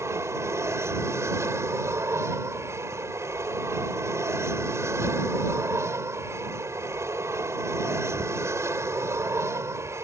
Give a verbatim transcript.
(no speech)